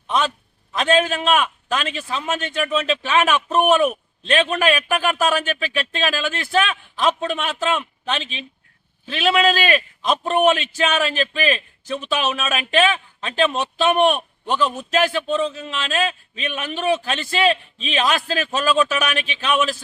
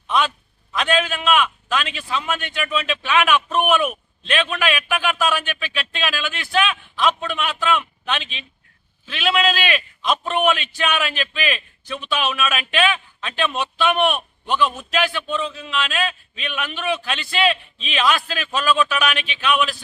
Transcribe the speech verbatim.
అదేవిధంగా దానికి సంబంధించినటువంటి ప్లాన్ అప్రూవల్ లేకుండా ఎట్లా కడతారని చెప్పి గట్టిగా నిలదీస్తే అప్పుడు మాత్రం దానికి ప్రిలిమినరీ అప్రూవల్ ఇచ్చారని చెప్పి చెబుతా ఉన్నాడు. అంటే అంటే మొత్తము ఒక ఉద్దేశపూర్వకంగానే వీళ్ళందరూ కలిసి ఈ ఆస్తిని కొల్లగొట్టడానికి కావలసిన